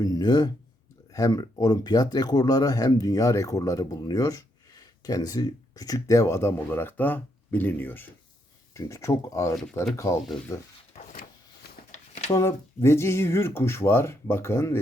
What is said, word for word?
ünlü. Hem olimpiyat rekorları hem dünya rekorları bulunuyor. Kendisi küçük dev adam olarak da biliniyor. Çünkü çok ağırlıkları kaldırdı. Sonra Vecihi Hürkuş var. Bakın